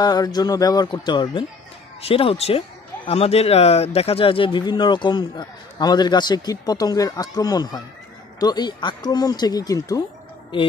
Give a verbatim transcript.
জন্য ব্যবহার করতে পারবেন। সেটা হচ্ছে আমাদের দেখা যায় যে বিভিন্ন রকম আমাদের গাছে কীটপতঙ্গের আক্রমণ হয়, তো এই আক্রমণ থেকে কিন্তু